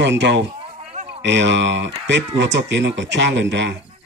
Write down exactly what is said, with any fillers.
con rau bếp uống cho cái nó có challenge ra